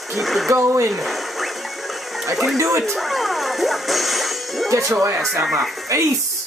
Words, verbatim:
Keep it going. I can do it. Get your ass out my face.